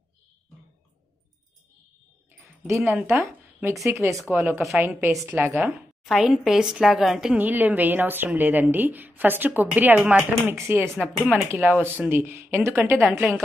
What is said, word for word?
దీన్నంతా మిక్సీకి వేసుకోవాలి ఒక ఫైన్ పేస్ట్ లాగా. ఫైన్ పేస్ట్ లాగా అంటే నీళ్ళు ఏం వేయనవసరం లేదండి. ఫస్ట్ కొబ్బరి అవి మాత్రం మిక్సీ వేసినప్పుడు మనకి ఇలా వస్తుంది, ఎందుకంటే దాంట్లో ఇంకా